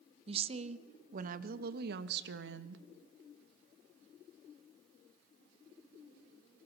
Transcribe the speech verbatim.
You see, when I was a little youngster and